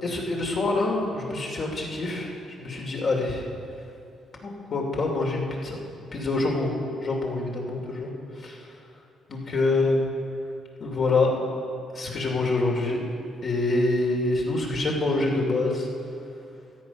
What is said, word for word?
Et, ce, et le soir là, je me suis fait un petit kiff. Je me suis dit, allez, pourquoi pas manger une pizza. Pizza au jambon, jambon évidemment, de jambon. Donc, euh, donc voilà, c'est ce que j'ai mangé aujourd'hui. Et sinon, ce que j'aime manger de base,